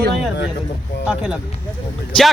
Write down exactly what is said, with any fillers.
ਆਖੇ ਲੱਗ